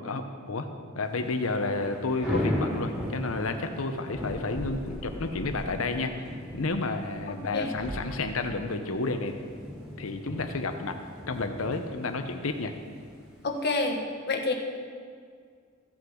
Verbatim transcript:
Ủa, à, bây bây giờ là tôi có việc bận rồi, cho nên là chắc tôi phải phải phải nói chuyện với bà tại đây nha. Nếu mà bà sẵn sẵn sàng tranh luận về chủ đề này thì chúng ta sẽ gặp mặt trong lần tới, chúng ta nói chuyện tiếp nha. Ok, vậy thì